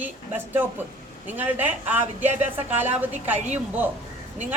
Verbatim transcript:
ഈ bus stop നിങ്ങളുടെ ആ വിദ്യാഭ്യാസ കാലാവധി കഴിയുമ്പോൾ നിങ്ങൾ